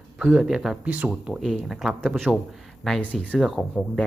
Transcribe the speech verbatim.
เพื่อที่จะพิสูจน์ตัวเองนะครับท่านผู้ชมในสีเสื้อของหงส์แด